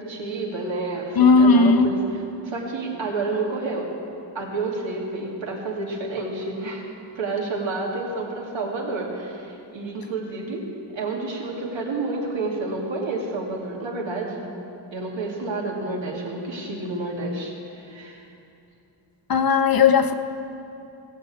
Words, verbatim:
Curitiba, né, Florianópolis. Uhum. Só que agora não ocorreu. A Beyoncé veio pra fazer diferente, pra chamar a atenção pra Salvador. E, inclusive, é um destino que eu quero muito conhecer. Eu não conheço Salvador. Na verdade, eu não conheço nada do Nordeste. Eu nunca estive no Nordeste. Ah, eu já fui